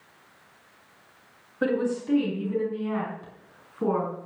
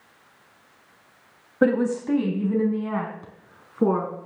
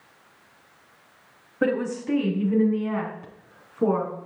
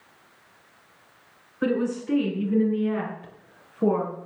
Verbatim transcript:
But it was stayed even in the act, for